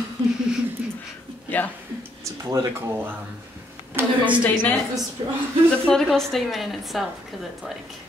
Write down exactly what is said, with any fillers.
Yeah. It's a political, um... Political statement. It's a political statement in itself, because it's like...